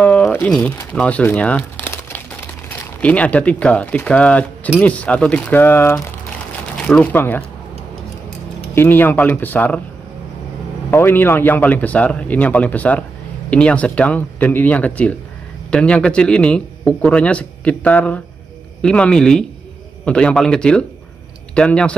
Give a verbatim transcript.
uh, ini nozzle-nya ini ada tiga tiga jenis atau tiga lubang ya. Ini yang paling besar, oh ini yang paling besar, ini yang paling besar, ini yang sedang, dan ini yang kecil. Dan yang kecil ini ukurannya sekitar lima mili untuk yang paling kecil, dan yang